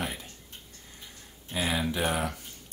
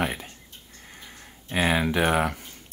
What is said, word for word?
And uh,